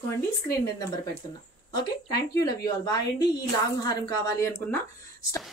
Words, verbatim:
చేసుకోండి, స్క్రీన్ మీద నెంబర్ పెడుతున్నా. Okay, thank you, love you all, bye అండి. ఈ లాంగ్ హారం కావాలి అనుకున్నా